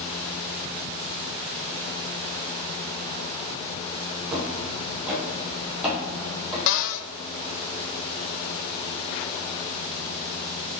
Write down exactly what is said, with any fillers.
(no speech)